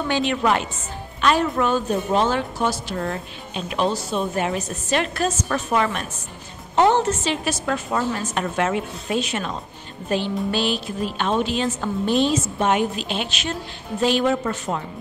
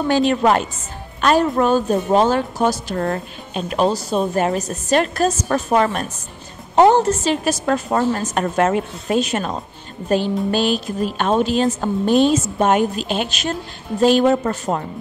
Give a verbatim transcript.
many rides. I rode the roller coaster, and also there is a circus performance. All the circus performances are very professional. They make the audience amazed by the action they were performed.